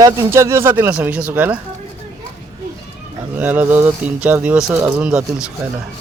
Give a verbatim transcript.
तीन चार दिवस जातील ना समीक्षा सुकायला, अजून याला जवळजवळ तीन चार दिवस अजून जातील सुकायला.